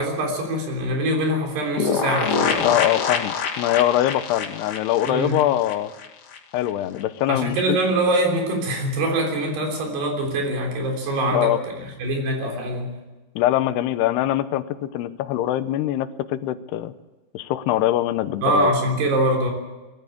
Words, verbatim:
قصدي على السخنة عشان أنا بيني وبينها حرفيا نص ساعة. اه اه فاهمك، ما هي قريبة فعلا يعني، لو قريبة حلوة يعني، بس أنا عشان كده فاهم اللي هو إيه، ممكن تروح لك يومين تلاتة صد رد وترجع كده، خصوصا لو عندك اه خليج هناك أو حاجة. لا لا ما جميلة، أنا أنا مثلا فكرة إن الساحل قريب مني نفس فكرة آه، السخنة قريبة منك اه بالدرجة. عشان كده برضه.